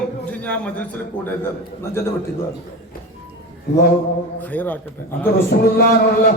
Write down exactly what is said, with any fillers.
ഞാൻ മജ്‌ലിസിൽ കൂടിയത് നജദ വെട്ടിക്കുക അല്ലാഹു ഖൈറാക്കട്ടെ. അത് റസൂലുള്ളാഹിനുള്ള